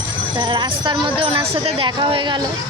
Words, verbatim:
রাস্তার মধ্যে ওনার সাথে দেখা হয়ে গেল।